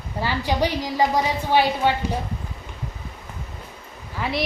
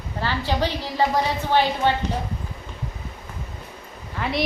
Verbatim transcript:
तर आमच्या बहिणींना बरंच वाईट वाटलं आणि